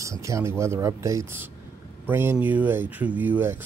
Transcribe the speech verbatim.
and county weather updates, bringing you a TruView X